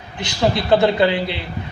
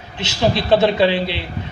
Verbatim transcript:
रिश्तों की कदर करेंगे,